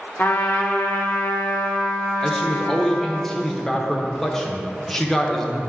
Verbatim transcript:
As she was always being teased about her complexion, she got as